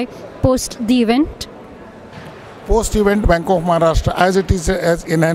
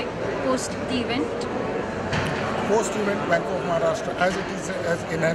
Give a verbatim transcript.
post the event? Post event, Bank of Maharashtra, as it is as in